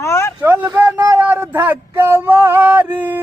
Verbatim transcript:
চলবে না আর ধাক্কা মারি।